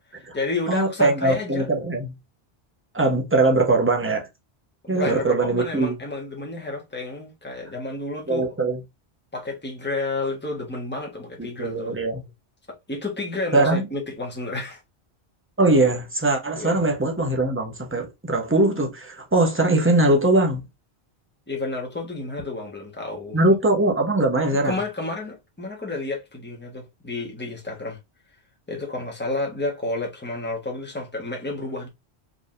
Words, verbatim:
Jadi udah Oh, santai tengok aja. Twitter kan, mmm, rela berkorban ya, Bukan rela berkorban berkorban, demi tim. emang emang demennya hero tank. Kayak zaman dulu tuh Betul. pakai Tigreal itu demen banget tuh pakai Tigreal tuh. Betul, ya. Itu Tigreal masih Sekarang mythic Bang sebenarnya. oh iya, sekarang Iya. sekarang banyak banget Bang hero-nya Bang, sampai berapa puluh tuh. Oh, sekarang event Naruto Bang. Event Naruto tuh gimana tuh Bang? Belum tahu. Naruto, oh Abang nggak main sekarang? Kemarin kemarin kemarin aku udah lihat videonya tuh di di Instagram. Itu kalau nggak salah dia collab sama Naruto itu sampai mapnya berubah